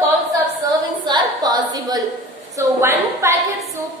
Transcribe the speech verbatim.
forms of servings are possible. So one packet soup